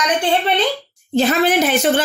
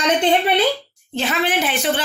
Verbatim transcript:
लेते हैं पहले। यहाँ मैंने ढाई सौ ग्राम